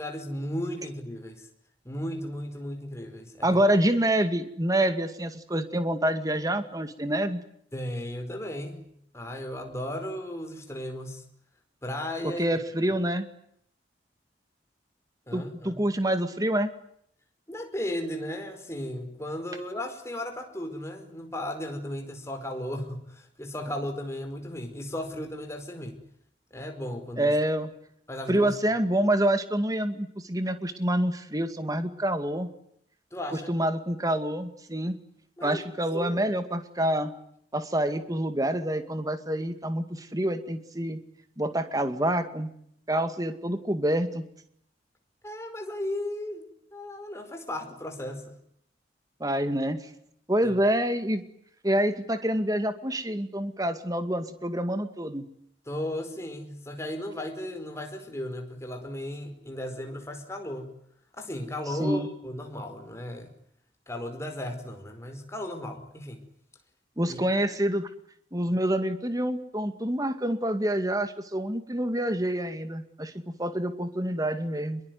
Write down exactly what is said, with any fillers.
lugares muito incríveis. Muito, muito, muito incríveis. É Agora, de neve, neve, assim, essas coisas, tem vontade de viajar para onde tem neve? Tenho também. Ah, eu adoro os extremos. Porque Praia é e. frio, né? Tu, tu Aham. curte mais o frio, é? Depende, né? Assim, quando. Eu acho que tem hora pra tudo, né? Não pa- adianta também ter só calor, porque só calor também é muito ruim. E só frio também deve ser ruim. É bom quando você É, faz as frio duas. assim é bom, mas eu acho que eu não ia conseguir me acostumar no frio, eu sou mais do calor. Tu acha? Acostumado com calor, sim. Eu Mas acho que o calor é assim. melhor para ficar, para sair para os lugares. Aí quando vai sair tá muito frio, aí tem que se botar casaco, calça e todo coberto. É, mas aí. Ah, não, faz parte do processo. Faz, né? Pois É. é, e, e aí tu tá querendo viajar pro Chile, então no caso, final do ano, se programando todo. Tô sim, só que aí não vai ter, não vai ser frio, né? Porque lá também em dezembro faz calor. Assim, Sim. calor normal, não é calor do deserto não, né? Mas calor normal, enfim. Os E conhecidos, os meus amigos, estão tudo marcando para viajar. Acho que eu sou o único que não viajei ainda. Acho que por falta de oportunidade mesmo.